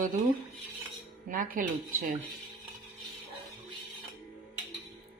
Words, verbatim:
બધું નાખેલું જ છે.